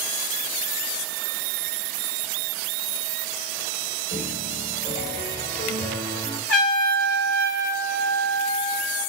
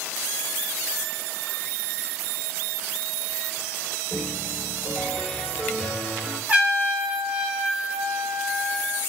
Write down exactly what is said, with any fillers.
(no speech)